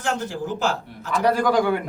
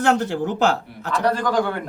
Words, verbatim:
জানতে চাইবো রূপা আচ্ছা কথা কইবেন না